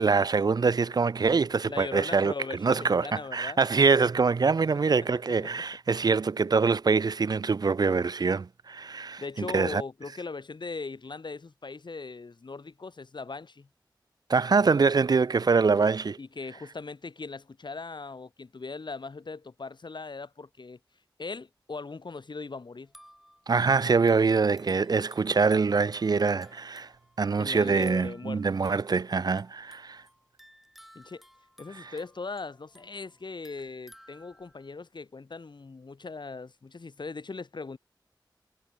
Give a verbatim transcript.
La segunda sí es como que, hey, esto se La parece a Llorona, algo pero que versión conozco. mexicana, ¿verdad? Así es, es como que, ah, mira, mira, creo que es cierto que todos los países tienen su propia versión. De hecho, creo que Interesante. la versión de Irlanda de esos países nórdicos es la Banshee. Ajá, tendría sentido que fuera la Banshee. Y que justamente quien la escuchara o quien tuviera la más suerte de topársela era porque él o algún conocido iba a morir. Ajá, sí había oído de que escuchar el Banshee era anuncio Sinónimo de, de de muerte. muerte. Ajá. Pinche, esas historias todas, no sé, es que tengo compañeros que cuentan muchas, muchas historias. De hecho, les pregunté